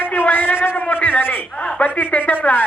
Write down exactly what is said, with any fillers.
ती वयाने मोठी झाली पण ती त्याच्यात